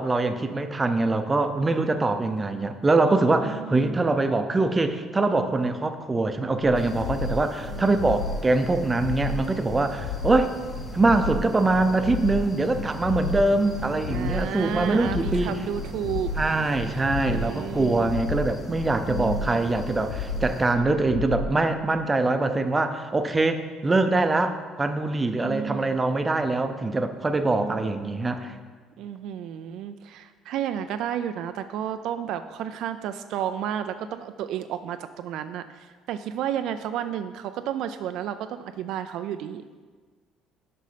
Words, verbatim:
เรายังคิดไม่ทันไงเราก็ไม่รู้จะตอบยังไงเนี่ยแล้วเราก็รู้สึกว่าเฮ้ยถ้าเราไปบอกคือโอเคถ้าเราบอกคนในครอบครัวใช่ไหมโอเคเรายังพอเข้าใจแต่ว่าถ้าไปบอกแก๊งพวกนั้นเงี้ยมันก็จะบอกว่าโอ๊ยมากสุดก็ประมาณอาทิตย์นึงเดี๋ยวก็กลับมาเหมือนเดิมอะไรอย่างเงี้ยสูตรมาไม่รู้กี่ปีทำดูถูกใช่ใช่เราก็กลัวไงก็เลยแบบไม่อยากจะบอกใครอยากจะแบบจัดการด้วยตัวเองจนแบบไม่มั่นใจร้อยเปอร์เซนต์ว่าโอเคเลิกได้แล้วการบุหรี่หรืออะไรทำอะไรเราไม่ได้แล้วถึงจะแบบค่อยไปบอกอะไรอย่างงี้ฮะอือหือถ้าอย่างนั้นก็ได้อยู่นะแต่ก็ต้องแบบค่อนข้างจะสตรองมากแล้วก็ต้องเอาตัวเองออกมาจากตรงนั้นน่ะแต่คิดว่ายังไงสักวันหนึ่งเขาก็ต้องมาชวนแล้วเราก็ต้องอธิบายเขาอยู่ดี